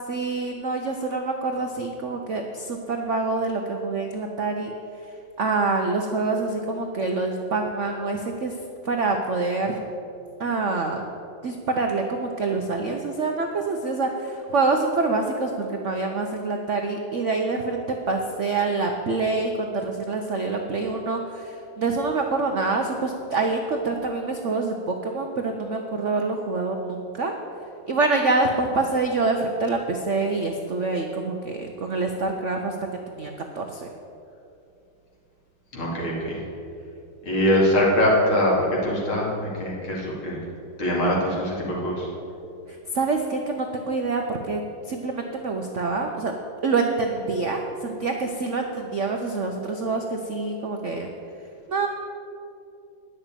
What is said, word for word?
Sí, no, yo solo me acuerdo así como que súper vago de lo que jugué en Atari. A los juegos así como que los Pac-Man o ese que es para poder ah, dispararle como que a los aliens. O sea, una cosa así, o sea, juegos súper básicos porque no había más en la Atari. Y de ahí de frente pasé a la Play cuando recién le salió la Play uno. De eso no me acuerdo nada. Pues, ahí encontré también mis juegos de Pokémon, pero no me acuerdo haberlo jugado nunca. Y bueno, ya después pasé yo de frente a la P C y estuve ahí como que con el StarCraft hasta que tenía catorce. Ok, ok. ¿Y el StarCraft, ah, por qué te gustaba? ¿Qué, qué es lo que te llamaba la atención ese tipo de juegos? ¿Sabes qué? Que no tengo idea porque simplemente me gustaba, o sea, lo entendía, sentía que sí lo entendía versus los otros juegos que sí, como que, no,